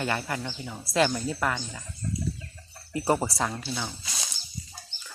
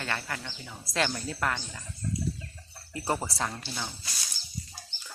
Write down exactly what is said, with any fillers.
ขยายพันธุ์ครับพี่น้องแซ่บใหม่ในปลานี่ล่ะมีกบบักสังพี่น้อง